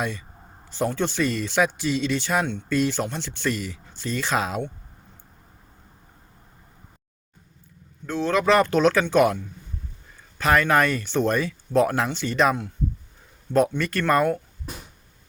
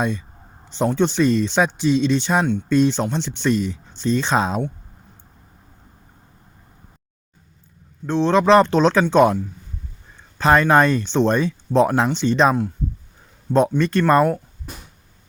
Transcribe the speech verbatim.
สองจุดสี่ แซด จี Edition ปี สองพันสิบสี่ สีขาวดูรอบๆตัวรถกันก่อนภายในสวยเบาะหนังสีดำเบาะมิกกี้เมาส์